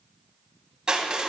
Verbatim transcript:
(no speech)